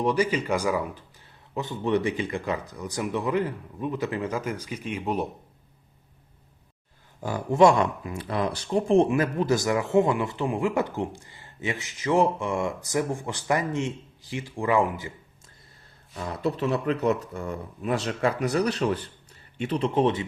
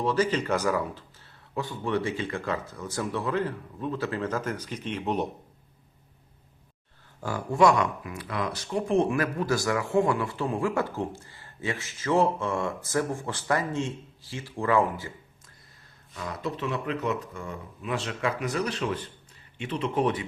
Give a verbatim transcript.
Було декілька за раунд. Ось тут буде декілька карт. Лицем догори ви будете пам'ятати, скільки їх було. Увага! Скопу не буде зараховано в тому випадку, якщо це був останній хід у раунді. Тобто, наприклад, у нас же карт не залишилось, і тут у колоді